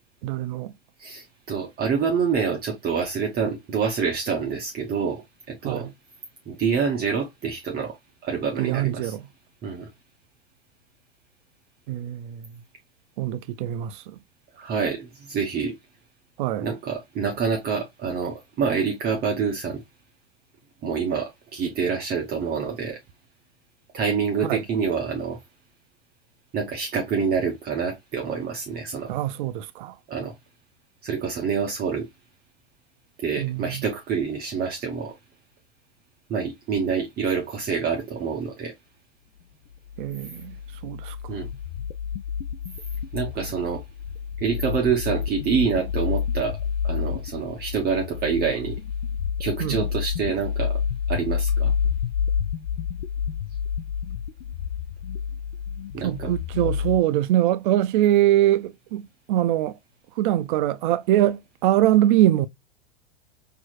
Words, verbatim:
誰のとアルバム名をちょっと忘れたど忘れしたんですけど、えっと、はい、ディアンジェロって人のアルバムになります。ディアンジェロ、うん、えー、今度聞いてみます。はい、ぜひ。はい、なんかなかなかあのまあエリカ・バドゥさんも今聴いていらっしゃると思うので、タイミング的には、はい、あのなんか比較になるかなって思いますね。そのあ、そうですか。あのそれこそネオソウルって、うん、まあ一括りにしましても、まあみんないろいろ個性があると思うので。えー、そうですか。うん、なんかそのエリカ・バドゥさん聞いていいなって思ったあのその人柄とか以外に曲調としてなんかありますか？うん、なんか曲調、そうですね。私あの普段からあ アールアンドビー も